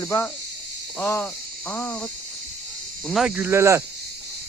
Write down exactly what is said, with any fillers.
Galiba aa aa bak bunlar gülleler.